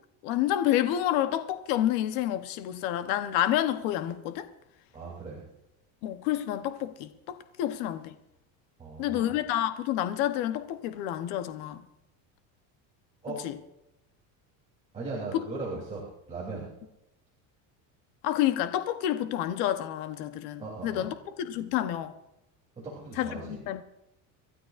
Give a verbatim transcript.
완전 벨붕으로 떡볶이 없는 인생 없이 못 살아. 나는 라면을 거의 안 먹거든? 아, 그래? 어, 그래서 난 떡볶이. 떡볶이 없으면 안 돼. 근데 너 어, 의외다. 보통 남자들은 떡볶이 별로 안 좋아하잖아. 어? 그치? 아니야, 나 보... 그거라 그랬어. 라면. 아, 그니까. 떡볶이를 보통 안 좋아하잖아, 어, 어, 남자들은. 근데 넌 어. 떡볶이도 좋다며. 어, 떡볶이 자주 좋아하지. 먹는다며.